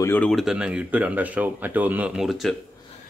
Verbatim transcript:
തൊലിയോടുകൂടി തന്നെ ഇട്ട് രണ്ടക്ഷവും മറ്റോ ഒന്ന് മുറിച്ച്